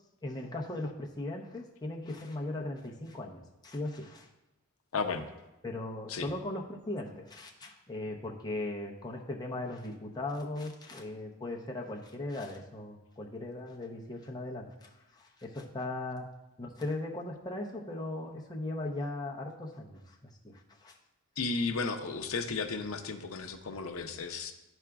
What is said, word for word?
en el caso de los presidentes, tienen que ser mayor a treinta y cinco años, sí o sí. Ah, bueno. Pero sí. Solo con los presidentes, eh, porque con este tema de los diputados eh, puede ser a cualquier edad, eso, cualquier edad de dieciocho en adelante. Eso está, no sé desde cuándo estará eso, pero eso lleva ya hartos años. Así. Y bueno, ustedes que ya tienen más tiempo con eso, ¿cómo lo ves? ¿Es